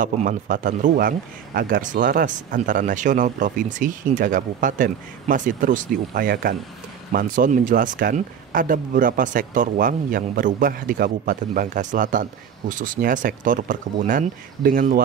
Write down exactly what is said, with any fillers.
pemanfaatan ruang agar selaras antara nasional, provinsi, hingga kabupaten masih terus diupayakan. Manson menjelaskan ada beberapa sektor ruang yang berubah di Kabupaten Bangka Selatan, khususnya sektor perkebunan dengan luas